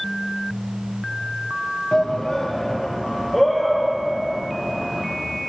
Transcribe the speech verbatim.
(no speech)